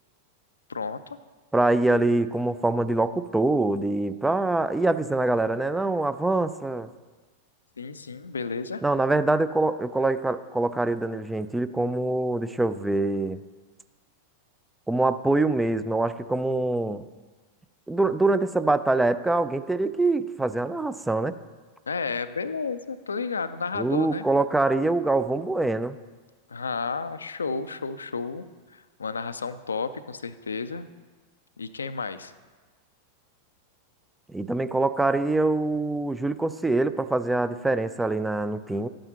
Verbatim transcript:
Pronto. Pra ir ali como forma de locutor, de, pra ir avisando a galera, né? Não, avança. Sim, sim, beleza. Não, na verdade eu, colo eu coloca- colocaria o Danilo Gentili como, deixa eu ver, como um apoio mesmo. Eu acho que como, du- durante essa batalha épica, alguém teria que, que fazer a narração, né? É, beleza, tô ligado. Narrador, Eu né? colocaria o Galvão Bueno. Ah, show, show, show. Uma narração top, com certeza. E quem mais? E também colocaria o Júlio Cocielo para fazer a diferença ali na, no time.